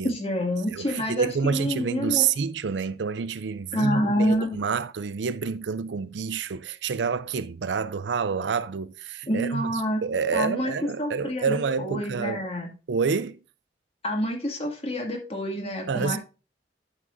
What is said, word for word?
Gente, E mas daí, como a gente assim, vem do mesmo. sítio, né? Então a gente vivia no meio do Ah, mato, vivia brincando com bicho, chegava quebrado, ralado. Era uma, nossa, a era, mãe que era, era sofria era uma depois, época. né? Oi? A mãe que sofria depois, né? Com a